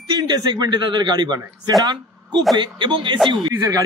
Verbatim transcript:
তিনটে সেগমেন্টে তাদের গাড়ি বানায়, সেডান, কুপে এবং এসইউভি এর গাড়ি।